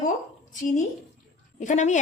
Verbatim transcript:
চিনি এখানে আমি